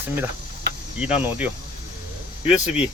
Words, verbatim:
이 단 오디오 유에스비